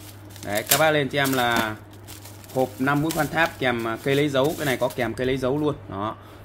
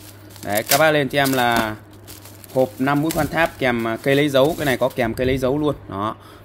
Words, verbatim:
Đấy, các bác lên cho em là hộp năm mũi khoan tháp kèm cây lấy dấu. Cái này có kèm cây lấy dấu luôn. Đó.